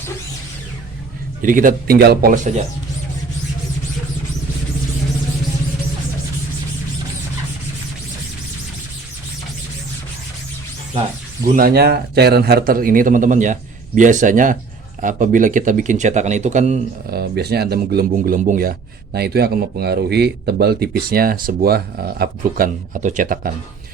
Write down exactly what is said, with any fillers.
Jadi kita tinggal poles saja. Nah, gunanya cairan Harter ini teman-teman ya, biasanya apabila kita bikin cetakan itu kan e, biasanya ada menggelembung-gelembung ya. Nah, itu yang akan mempengaruhi tebal tipisnya sebuah e, abrukan atau cetakan.